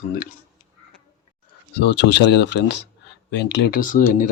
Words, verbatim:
ఉంది. సో చూశారు కదా ఫ్రెండ్స్, వెంటిలేటర్స్ ఎన్ని